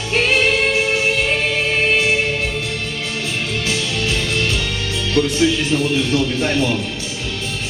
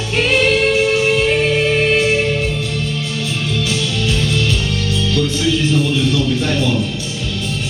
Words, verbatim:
Користуючись нагодою, знову вітаємо